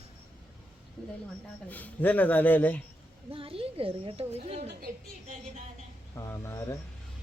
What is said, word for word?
ഇതന്നെ തലയല്ലേ ആ നാര